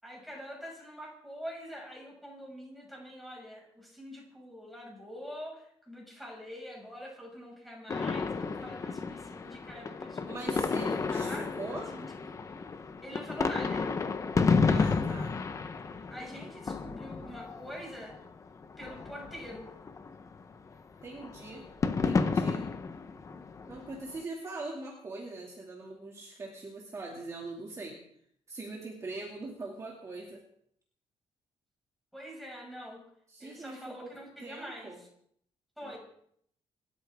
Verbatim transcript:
Aí cada hora tá sendo uma coisa, aí o condomínio também, olha, o síndico largou, como eu te falei, agora falou que não quer mais, porque fala que a síndica é uma pessoa... Mas ele, ele não falou nada. A gente descobriu alguma coisa pelo porteiro. Entendi, entendi. Não, porque você já fala alguma coisa, né? Você dando algum justificativo, sei lá, dizendo, não sei... Conseguiu outro emprego, alguma coisa. Pois é, não. Sim, ele só falou que não queria tempo. mais. Foi.